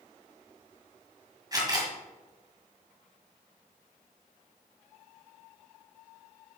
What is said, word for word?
(no speech)